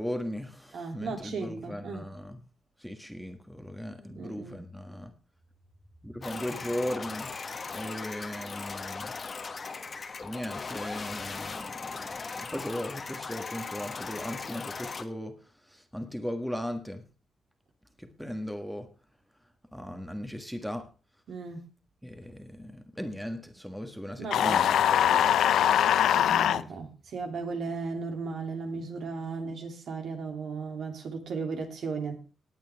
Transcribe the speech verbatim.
Orni, Ah, no, mentre il cinque. Brufen, Ah. eh, sì, cinque, quello che è, il Mm, mm. Brufen, eh, il Brufen due giorni, e, e niente, e poi c'avevo questo appunto, antico- anzi, no, c'è questo anticoagulante che prendo a, a necessità, Mm. e, e niente, insomma, questo per una Vabbè. settimana. No, sì, vabbè, quello è normale, la misura necessaria dopo, penso, tutte le operazioni.